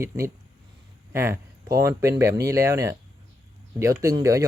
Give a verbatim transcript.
นิดนิดอ่าพอมันเป็นแบบนี้แล้วเนี่ยเดี๋ยวตึงเดี๋ยว